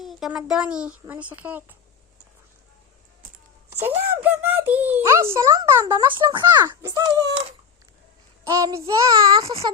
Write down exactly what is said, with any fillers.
גם אדוני, בוא נשחק. שלום גמדי. היי, שלום במבה, מה שלומך? בסדר. זה האח החדש